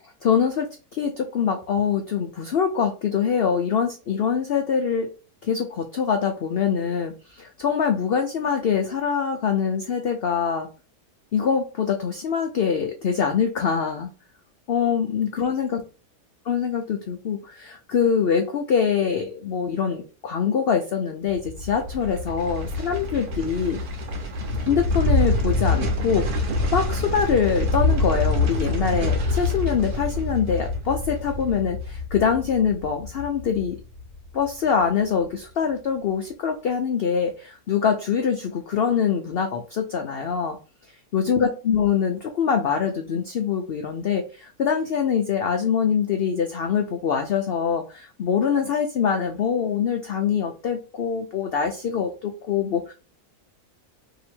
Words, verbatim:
저는 솔직히 쪼끔 막 어우 좀 무서울 것 같기도 해요. 이런 스 이런 세대를 계속 거쳐가다 보면은 정말 무관심하게 살아가는 세대가 이것보다 더 심하게 되지 않을까. 어 음 그런 생각 그런 생각도 들고 그 외국에 뭐 이런 광고가 있었는데 이제 지하철에서 사람들끼리 핸드폰을 보지 않고 막 수다를 떠는 거예요. 우리 옛날에 칠십 년대 팔십 년대 버스에 타 보면은 그 당시에는 뭐 사람들이 버스 안에서 이렇게 수다를 떨고 시끄럽게 하는 게 누가 주의를 주고 그러는 문화가 없었잖아요. 요즘 같은 경우는 쪼끔만 말해도 눈치 보이고 이런데 그 당시에는 이제 아주머님들이 이제 장을 보고 와셔서 모르는 사이지만은 뭐 오늘 장이 어땠고 뭐 날씨가 어떻고 뭐